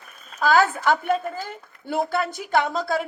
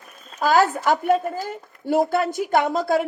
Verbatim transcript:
आज आपल्याकडे लोकांची कामं करणे